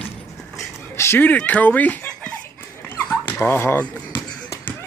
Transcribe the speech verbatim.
Shoot it, Kobe. Ball hog.